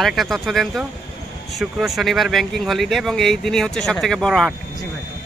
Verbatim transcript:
আরেকটা তথ্য দেন তো। শুক্র শনিবার ব্যাংকিং হলিডে এবং এই দিনই হচ্ছে সবথেকে বড় হাট। জি ভাই।